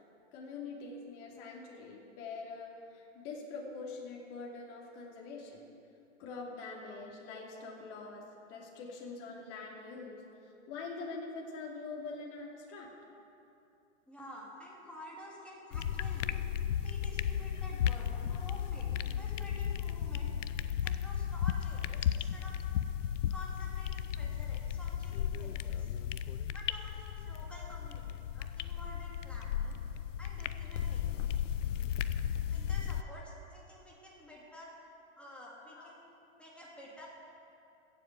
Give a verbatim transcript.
communities near sanctuary bear a disproportionate burden of conservation. Crop damage, livestock loss, restrictions on land use, while the benefits are global and abstract. Yeah, and corridors can actually redistribute that burden more fairly by spreading movement across large areas instead of concentrating pressure at sanctuary places. But only if local communities are involved in planning and decision making. With these efforts, I think we can better, uh, we can make a better